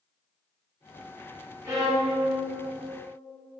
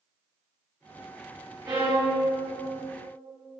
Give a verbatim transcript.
(no speech)